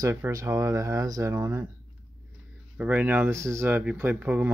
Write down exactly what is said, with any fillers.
the first holo that has that on it. But right now, this is uh, if you play Pokemon